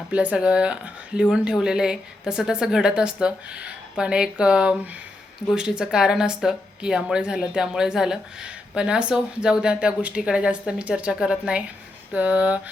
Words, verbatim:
आपलं सगळं लिहून ठेवलेलं आहे तसं तसं घडत असतं, पण एक गोष्टीचं कारण असतं की यामुळे झालं त्यामुळे झालं. पण असो, जाऊ द्या, त्या गोष्टीकडे जास्त मी चर्चा करत नाही. तर